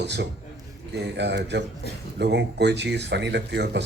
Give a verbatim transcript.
Also कि जब लोगों को कोई चीज़ फ़नी लगती है और